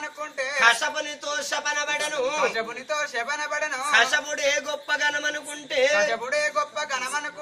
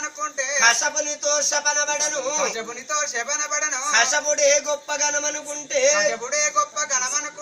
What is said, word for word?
కశపునితో శపనబడను కశపునితో శపనబడను కశపుడే గొప్ప గణమనుకుంటే కశపుడే గొప్ప గణమనుకుంటే